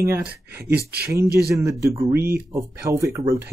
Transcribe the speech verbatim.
at is changes in the degree of pelvic rotation.